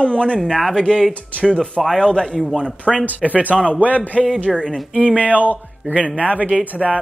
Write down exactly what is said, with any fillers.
want to navigate to the file that you want to print. If it's on a web page or in an email, you're going to navigate to that